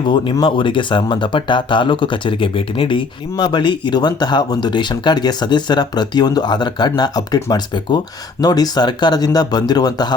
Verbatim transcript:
ನೀವು ನಿಮ್ಮ ಊರಿಗೆ ಸಂಬಂಧಪಟ್ಟ ತಾಲೂಕು ಕಚೇರಿಗೆ ಭೇಟಿ ನೀಡಿ ನಿಮ್ಮ ಬಳಿ ಇರುವಂತಹ ಒಂದು ರೇಷನ್ ಕಾರ್ಡ್ಗೆ ಸದಸ್ಯರ ಪ್ರತಿಯೊಂದು ಆಧಾರ್ ಕಾರ್ಡ್ನ ಅಪ್ಡೇಟ್ ಮಾಡಿಸಬೇಕು. ನೋಡಿ, ಸರ್ಕಾರದಿಂದ ಬಂದಿರುವಂತಹ